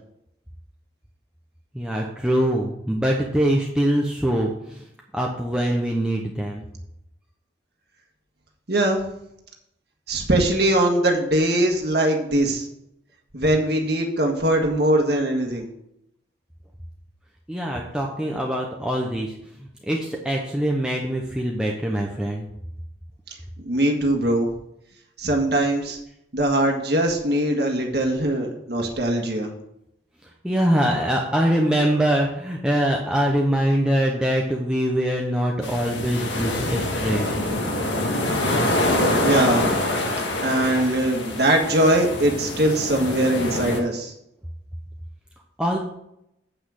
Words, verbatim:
Yeah, true, but they still show up when we need them. Yeah, especially on the days like this when we need comfort more than anything. Yeah, talking about all this, it's actually made me feel better, my friend. Me too, bro. Sometimes the heart just need a little nostalgia. Yeah, I I remember uh, a reminder that we were not always this stressed. Yeah, and uh, that joy, it's still somewhere inside us.